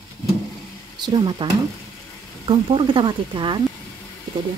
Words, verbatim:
Sudah matang. Kompor kita matikan. Kita diam.